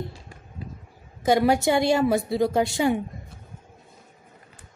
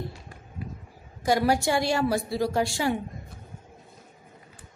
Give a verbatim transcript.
कर्मचारी या मजदूरों का संघ